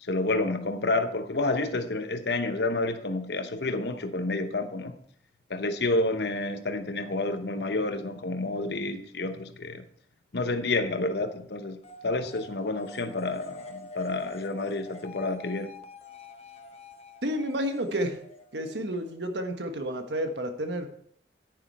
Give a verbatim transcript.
se lo vuelvan a comprar, porque vos has visto este, este año el Real Madrid como que ha sufrido mucho por el medio campo, ¿no? Las lesiones, también tenían jugadores muy mayores, ¿no? Como Modric y otros que no rendían, la verdad. Entonces, tal vez es una buena opción para, para el Real Madrid esta temporada que viene. Sí, me imagino que, que sí, yo también creo que lo van a traer para tener